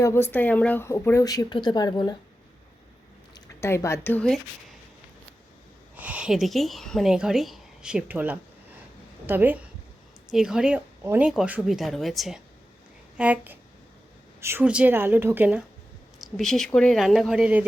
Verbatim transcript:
অবস্থায় আমরা উপরেও শিফট হতে পারবো না, তাই বাধ্য হয়ে এদিকেই মানে এই ঘরেই শিফট হলাম। তবে এই ঘরে অনেক অসুবিধা রয়েছে। এক, সূর্যের আলো ঢোকে না, বিশেষ করে রান্নাঘরের